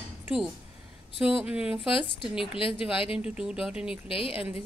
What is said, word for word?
two. So um, first nucleus divide into two daughter nuclei, and this